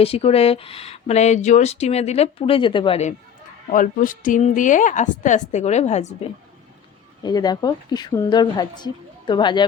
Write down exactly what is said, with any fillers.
বেশি করে মানে জোর স্টিমে দিলে পুড়ে যেতে পারে, অল্প স্টিম দিয়ে আস্তে আস্তে করে ভাজবে। এই যে দেখো কি সুন্দর ভাজছি। তো ভাজা